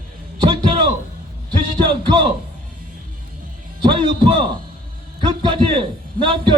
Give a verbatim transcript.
절대로 지지지 않고 저희 우파 끝까지 남겨